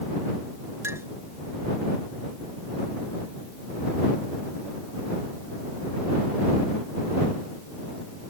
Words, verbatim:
(no speech)